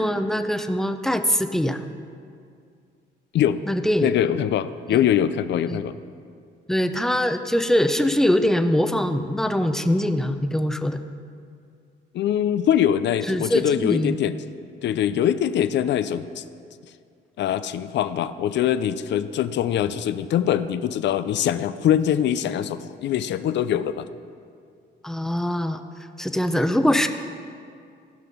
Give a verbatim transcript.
那个什么盖茨比呀、有那个电那影，个有看过，有有有看过有看过。对，他就是是不是有点模仿那种情景啊？你跟我说的嗯，会有那一种，我觉得纸醉金迷。有一点点，对对，有一点点这样那一种呃情况吧。我觉得你可能最重要就是你根本你不知道你想要，忽然间你想要什么，因为全部都有了嘛。啊，是这样子。如果是